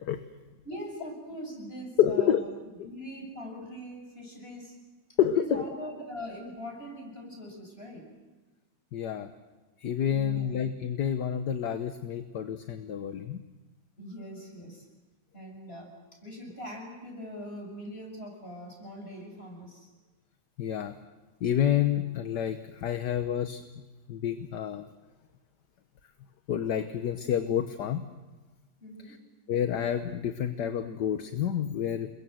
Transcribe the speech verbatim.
Yes, of course. This uh, dairy, poultry, fisheries, these all are uh, important income sources, right? Yeah, Yeah. even like India is one of the largest milk producer in the world. You know? Yes, yes. And uh, we should thank to the millions of uh, small dairy farmers. Yeah, even uh, like I have a s- big, uh, or like you can say a goat farm Mm-hmm. where I have different type of goats. You know, where